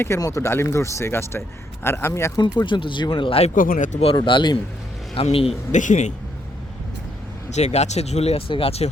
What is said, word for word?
অনেকের মতো ডালিম ধরছে গাছটায়, আর আমি এখন পর্যন্ত জীবনে লাইভ কখনো এত বড় ডালিম আমি দেখিনি, যে গাছে ঝুলে আছে, গাছে